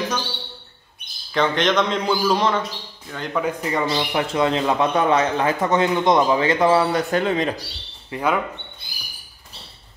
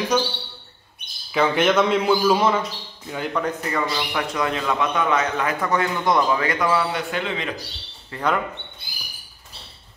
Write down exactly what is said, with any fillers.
Que aunque ella también es muy plumona, mira, ahí parece que a lo mejor se ha hecho daño en la pata, las, las está cogiendo todas para ver que estaban de celo y mira, fijaros.